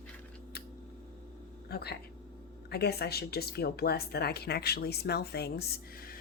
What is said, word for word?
Okay. I guess I should just feel blessed that I can actually smell things